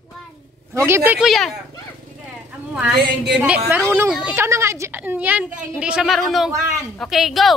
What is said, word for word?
O, give kay kuya. Hindi, marunong. Ikaw na nga yan. Hindi siya marunong. Okay, go.